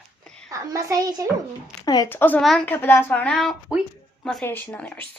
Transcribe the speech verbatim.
Masaya geçebilir miyim? Evet, o zaman kapıdan sonra uy masaya ışınlanıyoruz.